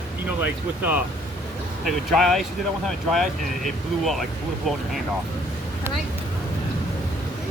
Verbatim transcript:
you know, like with uh, like a dry ice. You did that one time, a dry ice, and it, it blew up, like it would have blown your hand off. Can I?